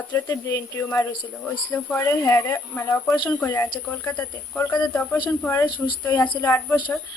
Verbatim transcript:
ছাত্রতে brain tumour হয়েছিল হয়েছিল পরে হ্যাঁ মানে অপারেশন করে আছে কলকাতাতে কলকাতাতে অপারেশন পরে সুস্থ হয়ে আসছিল আট বছর